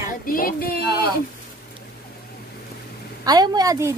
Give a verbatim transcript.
Adidi. Ayaw mo yung adidi.